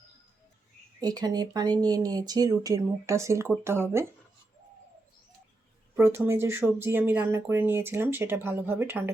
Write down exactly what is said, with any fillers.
এখানে পানি নিয়ে নিয়েছি, রুটির মুখটা সিল করতে হবে। প্রথমে যে সবজি আমি রান্না করে নিয়েছিলাম সেটা ভালোভাবে ঠান্ডা